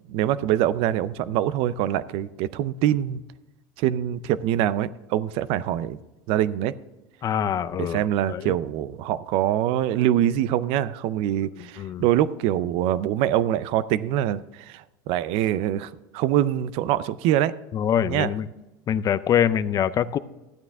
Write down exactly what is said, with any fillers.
Nếu mà kiểu bây giờ ông ra thì ông chọn mẫu thôi, còn lại cái cái thông tin trên thiệp như nào ấy ông sẽ phải hỏi gia đình đấy, À, để ừ, xem là đấy. kiểu họ có lưu ý gì không nhá, không thì Ừ. đôi lúc kiểu ờ, bố mẹ ông lại khó tính là lại không ưng chỗ nọ chỗ kia đấy Rồi, mình nhá. mình mình về quê mình nhờ các cụ